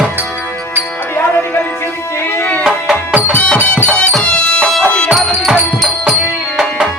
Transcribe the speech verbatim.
(no speech)